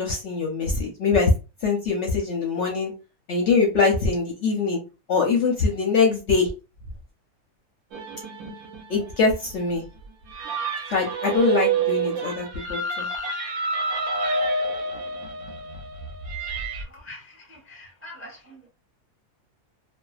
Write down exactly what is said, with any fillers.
just seen your message. Maybe I sent you a message in the morning and you didn't reply till in the evening or even till the next day. It gets to me. So I, I don't like doing it to other people too.